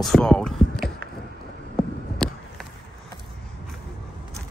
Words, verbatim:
fault.